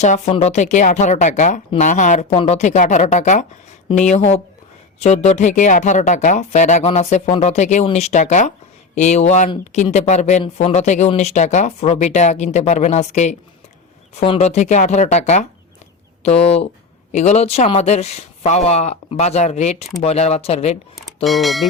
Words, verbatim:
পনেরো থেকে আঠারো টাকা, নাহার পনেরো থেকে আঠারো টাকা, নিউ হোপ চোদ্দ থেকে আঠারো টাকা, প্যারাগন আছে পনেরো থেকে উনিশ টাকা, এ ওয়ান কিনতে পারবেন পনেরো থেকে উনিশ টাকা, প্রবিটা কিনতে পারবেন আজকে পনেরো থেকে আঠারো টাকা। তো এগুলো হচ্ছে আমাদের পাওয়া বাজার রেট, ব্রয়লার বাচ্চার রেট। তো